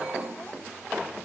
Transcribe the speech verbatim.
(no speech)